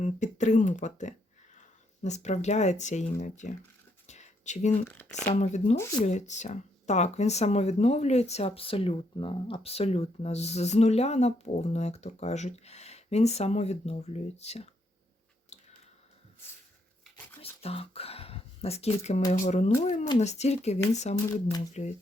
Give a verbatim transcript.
підтримувати, не справляється іноді. Чи він самовідновлюється? Так, він самовідновлюється абсолютно, абсолютно. З, з нуля на повну, як то кажуть. Він самовідновлюється. Ось так. Наскільки ми його руйнуємо, настільки він самовідновлюється.